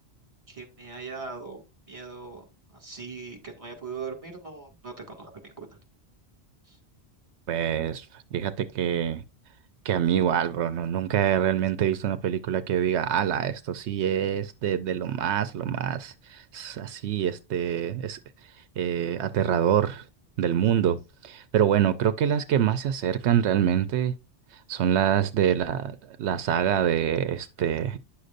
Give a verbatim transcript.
Que me haya dado miedo así, que no haya podido dormir, no, no te conozco ninguna. Pues fíjate que, que a mí igual, bro, no, nunca he realmente visto una película que diga, ala, esto sí es de, de lo más, lo más, s- así, este, es eh, aterrador del mundo. Pero bueno, creo que las que más se acercan realmente son las de la, la saga de, este,